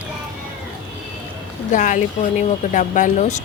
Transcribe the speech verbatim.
గాలిపోని ఒక డబ్బాలో